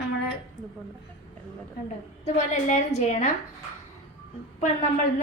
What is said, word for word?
നമ്മൾ ഇതുപോലെ എല്ലാവരും ചെയ്യണം. ഇപ്പം നമ്മൾ